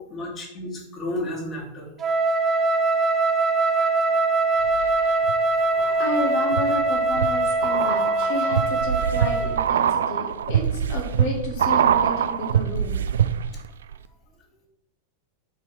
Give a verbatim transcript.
much he's grown as an actor. I remember her performance in that. She had such a quiet intensity. It's a great to see her getting bigger roles.